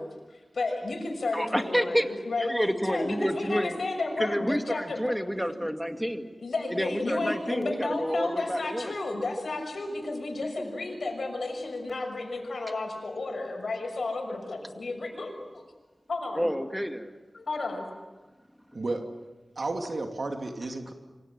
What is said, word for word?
But you can start at twenty-one. Right? We go to twenty. Because we understand that because if we start at twenty, we got to start at nineteen. That, and then we start at nineteen, we got to go all the way back. No, that's not true. That's not true because we just agreed that Revelation is not written in chronological order, right? It's all over the place. We agree. Hold on. Oh, okay then. Hold on. Well, I would say a part of it isn't